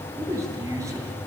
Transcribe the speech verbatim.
What is the use of